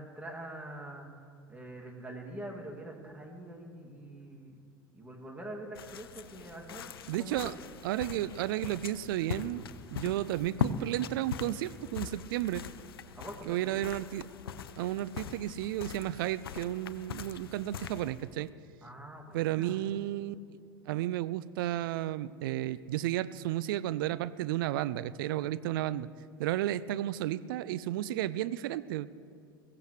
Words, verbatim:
entrada eh, en galería, pero quiero estar ahí, ahí y, y volver a ver la experiencia que hacer. De hecho, ahora que, ahora que lo pienso bien, yo también compré la entrada a un concierto en septiembre. Voy a ir a ver a un, arti a un artista que sí, que se llama Hyde, que es un, un cantante japonés, ¿cachai? Ah, pero a mí, a mí me gusta, eh, yo seguía harto su música cuando era parte de una banda, ¿cachai? Era vocalista de una banda, pero ahora está como solista y su música es bien diferente.